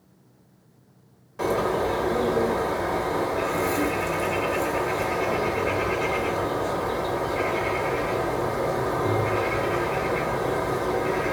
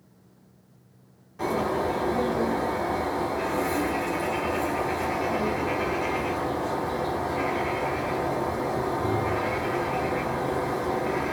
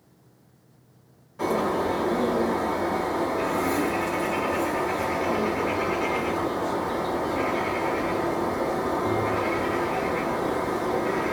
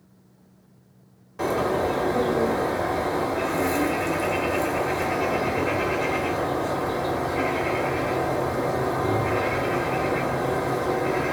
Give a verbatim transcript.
(no speech)